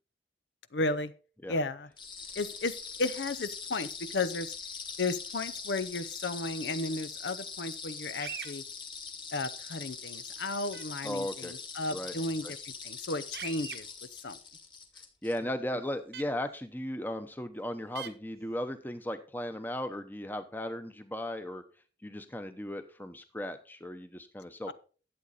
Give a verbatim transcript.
Really? Yeah. Yeah. It's it's it has its points because there's there's points where you're sewing, and then there's other points where you're actually, uh, cutting things out, lining Oh, okay. things up, Right, doing right. different things, so it changes with sewing. Yeah, now now let yeah, actually, do you, um so d on your hobby, do you do other things like plan them out, or do you have patterns you buy, or do you just kinda do it from scratch, or you just kinda Uh self